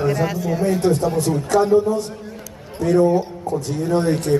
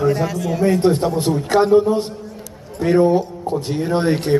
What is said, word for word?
En un momento estamos ubicándonos, pero considero de que